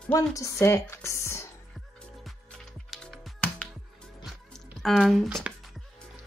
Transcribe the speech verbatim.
one to six and